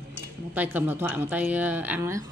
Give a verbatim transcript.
Một tay cầm điện thoại, một tay ăn đấy.